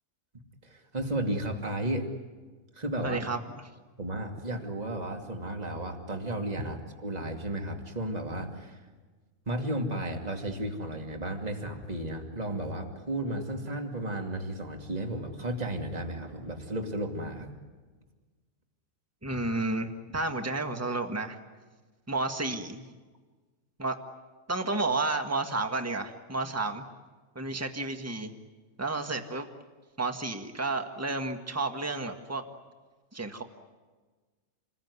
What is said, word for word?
เออสวัสดีครับไอซ์คือแบบว่าสวัสดีครับผมอะอยากรู้ว่าแบบว่าส่วนมากแล้วอะตอนที่เราเรียนอะสกู l ไลฟ์ใช่ไหมครับช่วงแบบว่ามัธยมปลายอะเราใช้ชีวิตของเรายังไงบ้างในสามปีเนี้ยลองแบบว่าพูดมาสั้นๆประมาณนาทีสองนาทีให้ผมแบบเข้าใจหน่อยได้ไหมครับผมแบบสรุปสรุปมาครับอืมถ้าหมดจะให้ผมสรุปนะมสี่มต้องต้องบอกว่ามสามก่อนดีกว่ามสามมันมี ChatGPT แล้วพอเสร็จปุ๊บมสี่ก็เริ่มชอบเรื่องแบบพวกเขียนโค้ด